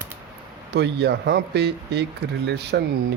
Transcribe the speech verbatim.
तो यहाँ पे एक रिलेशन